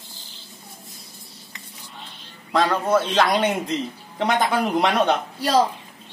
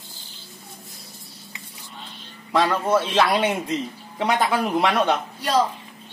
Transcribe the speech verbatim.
Manuk kok ilang ning ndi? Kematakon nunggu manuk to? Iya.